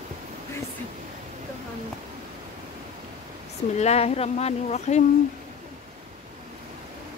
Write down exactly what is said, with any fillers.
Bismillahirrahmanirrahim.